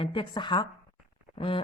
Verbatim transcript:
teksa hak